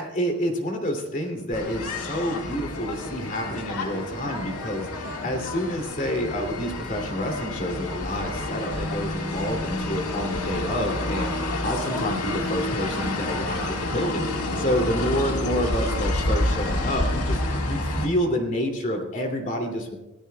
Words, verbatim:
It, it's one of those things that is so beautiful to see happening in real time because as soon as, say, uh, with these professional wrestling shows, there's a lot of setup that goes involved into it on the day of, and I'll sometimes be the first person that arrives at the building. So the more and more of us that start showing up, you just you feel the nature of everybody just